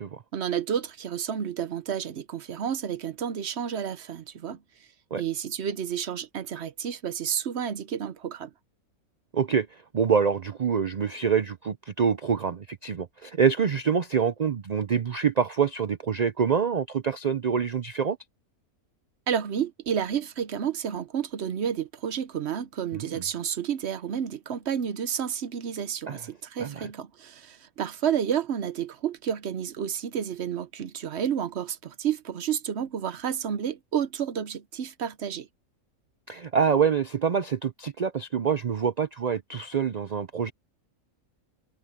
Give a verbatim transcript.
je vois. On en a d'autres qui ressemblent davantage à des conférences avec un temps d'échange à la fin, tu vois. Ouais. Et si tu veux des échanges interactifs, bah, c'est souvent indiqué dans le programme. OK. Bon, bah, alors du coup, heu, je me fierai du coup plutôt au programme, effectivement. Et est-ce que justement ces rencontres vont déboucher parfois sur des projets communs entre personnes de religions différentes? Alors oui, il arrive fréquemment que ces rencontres donnent lieu à des projets communs, comme des Mmh. actions solidaires ou même des campagnes de sensibilisation. Ah, C'est c'est très pas mal. fréquent. Parfois d'ailleurs, on a des groupes qui organisent aussi des événements culturels ou encore sportifs pour justement pouvoir rassembler autour d'objectifs partagés. Ah ouais, mais c'est pas mal cette optique-là parce que moi je me vois pas, tu vois, être tout seul dans un projet.